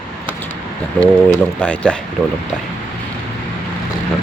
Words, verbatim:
โรยลงไปจ้ะโรยลงไปครับ